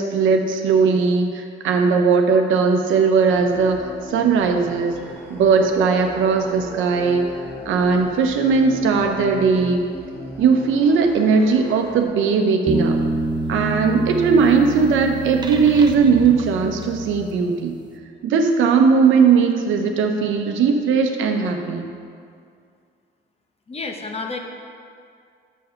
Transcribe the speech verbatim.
lift slowly, and the water turns silver as the sun rises. Birds fly across the sky, and fishermen start their day. You feel the energy of the bay waking up, and it reminds you that every day is a new chance to see beauty. This calm moment makes visitor feel refreshed and happy. Yes, another